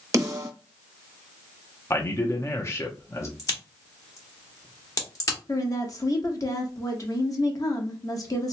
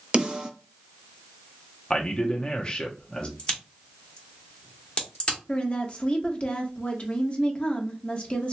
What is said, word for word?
I needed an airship as For in that sleep of death what dreams may come must give us